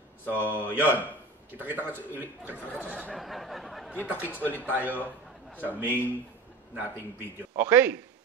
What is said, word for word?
So, yon. Kita-kita ulit. Kita-kits ulit tayo sa main nating video. Okay.